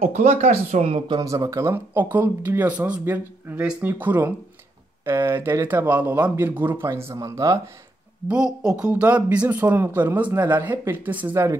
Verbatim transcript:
Okula karşı sorumluluklarımıza bakalım. Okul biliyorsunuz bir resmi kurum, e, devlete bağlı olan bir grup aynı zamanda. Bu okulda bizim sorumluluklarımız neler? Hep birlikte sizlerle